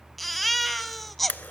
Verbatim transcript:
(no speech)